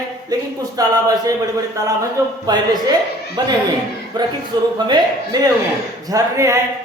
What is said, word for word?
लेकिन कुछ तालाब ऐसे बड़े बड़े तालाब हैं जो पहले से बने हुए हैं, प्रकृति स्वरूप हमें मिले हुए हैं। झरने हैं,